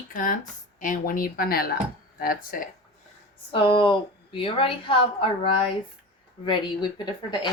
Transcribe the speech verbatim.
pecans, and we need vanilla. That's it. So we already have our rice ready. We put it for the